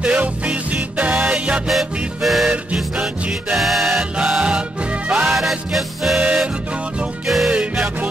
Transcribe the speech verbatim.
Eu fiz ideia de viver distante dela, para esquecer tudo que me aconteceu.